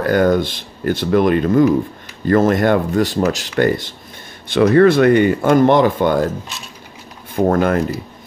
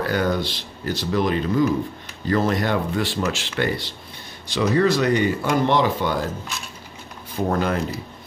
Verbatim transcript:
as its ability to move. You only have this much space. So here's a unmodified four ninety.